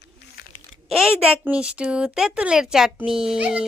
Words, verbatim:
এই দেখ মিষ্টু, তেঁতুলের চাটনি।